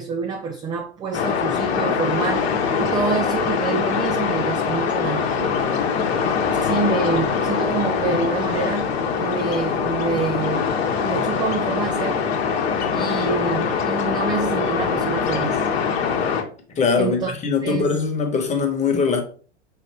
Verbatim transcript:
soy una persona puesta en su sitio formal, todo esto que te digo mismo me gusta mucho la sí, me siento como que de alguna manera me, me, me chupa mi forma de ser y, y no me hace sentir una persona feliz. Claro, me imagino, tú Entonces, pareces una persona muy relajada.